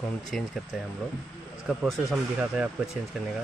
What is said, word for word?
हम चेंज करते हैं हम लोग। इसका प्रोसेस हम दिखाते हैं आपको चेंज करने का।